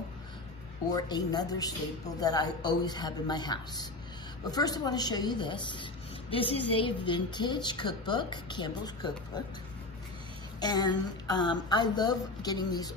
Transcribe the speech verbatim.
or another staple that I always have in my house. But first I want to show you this. This is a vintage cookbook, Campbell's Cookbook. And um, I love getting these